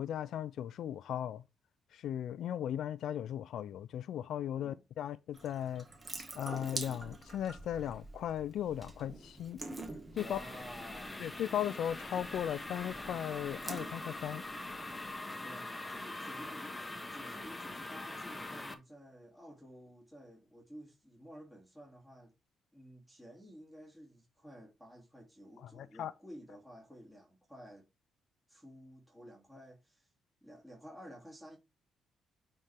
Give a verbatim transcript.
油价像九十五号，是因为我一般是加九十五号油，九十五号油的价是在呃两，现在是在两块六、两块七，最高，对，最高的时候超过了三块二、三块三。在澳洲，在我就以墨尔本算的话，嗯，便宜应该是一块八、一块九左右，贵的话会两块出头，两块两两块二、两块三。